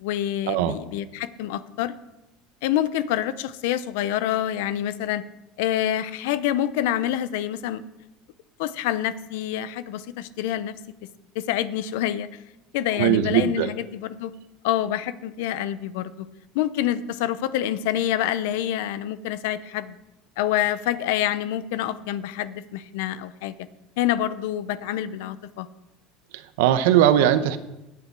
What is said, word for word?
وبي آه. بيتحكم أكتر. آآ ممكن قرارات شخصية صغيرة، يعني مثلًا آآ حاجة ممكن أعملها زي مثلًا فُسحة لنفسي، حاجة بسيطة أشتريها لنفسي تس تساعدني شوية، كده يعني كويس بالاقي إن الحاجات جدًا. دي برضه آه، باحكّم فيها قلبي برضه. ممكن التصرفات الإنسانية بقى اللي هي أنا ممكن أساعد حد أو فجأة يعني ممكن أقف جنب حد في محنة أو حاجة، هنا برضه باتعامل بالعاطفة. آه، حلو أوي، يعني أنتِ